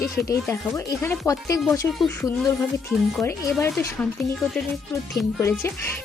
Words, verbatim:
আজকে সেটাই দেখাবো। এখানে প্রত্যেক বছর খুব সুন্দরভাবে থিম করে, এবারে তো শান্তিনিকেতনের পুরো থিম করেছে।